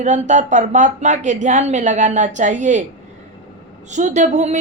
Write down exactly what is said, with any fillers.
निरंतर परमात्मा के ध्यान में लगाना चाहिए। शुद्ध भूमि